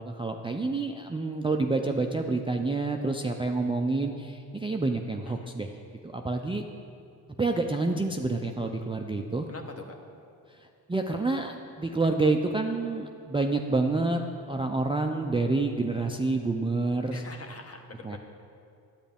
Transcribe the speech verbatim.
Wah, kalau kayaknya ini, mmm, kalau dibaca-baca beritanya, terus siapa yang ngomongin, ini kayaknya banyak yang hoaks deh, gitu. Apalagi tapi agak challenging sebenarnya kalau di keluarga itu. Kenapa tuh, Kak? Ya karena di keluarga itu kan banyak banget orang-orang dari generasi boomers, Bener gitu kan. bener.